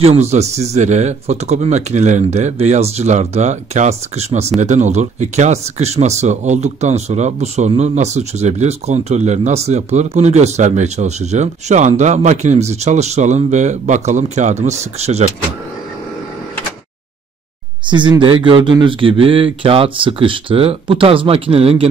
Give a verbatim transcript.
Videomuzda sizlere fotokopi makinelerinde ve yazıcılarda kağıt sıkışması neden olur ve kağıt sıkışması olduktan sonra bu sorunu nasıl çözebiliriz, kontrolleri nasıl yapılır bunu göstermeye çalışacağım. Şu anda makinemizi çalıştıralım ve bakalım kağıdımız sıkışacak mı? Sizin de gördüğünüz gibi kağıt sıkıştı. Bu tarz makinelerin